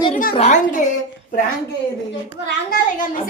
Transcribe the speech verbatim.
prank prank ఇది prank